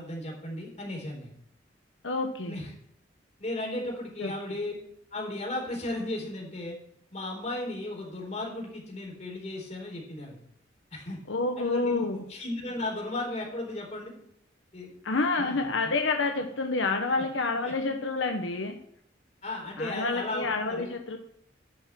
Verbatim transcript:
అర్థం చెప్పండి అనేసాను. ఓకే. నేను అనేటప్పటికి ఆవిడ ఆవిడ ఎలా ప్రచారం చేసిందంటే, మా అమ్మాయిని ఒక దుర్మార్గుడికి ఇచ్చి నేను పెళ్లి చేసేసానని చెప్పింది ఆవిడ. అంటే ఓహో! మరి ఇందులో నా దుర్మార్గం ఎక్కడుంది చెప్పండి? ఇ అహా! అదే గదా చెప్తుంది. ఆడవాళ్ళకి ఆడవాళ్ళే శత్రువులండి. ఆ! అంటే అ అలా ఆడవాళ్ళకి ఆడవాళ్ళే ఉంటది. శత్రువు.